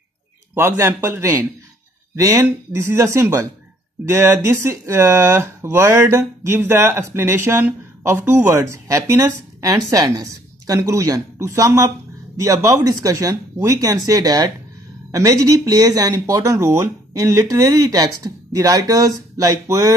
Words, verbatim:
For example, rain. Rain, this is a symbol. The, this uh, word gives the explanation of two words, happiness and sadness. Conclusion. To sum up the above discussion, we can say that imagery plays an important role in literary text. The writers like poets,